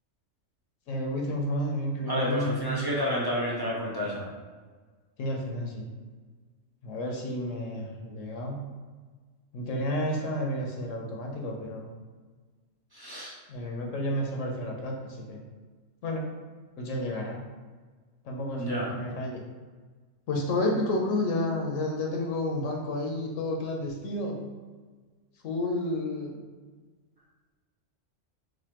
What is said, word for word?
Eh, voy a hacer un formato en que Vale, pues al final sí que te rentaba abrirte la cuenta esa. sí, al final sí. A ver si me he llegado. En teoría esto no debería ser automático, pero en el otro ya me desapareció la plata, así que bueno, pues ya llegará. Tampoco es algo que Ya. me raye. Pues todo épico, bro. Ya, ya, ya tengo un banco ahí, todo clandestino. Full.